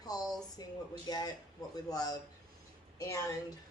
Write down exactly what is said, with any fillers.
hauls, seeing what we get, what we love. And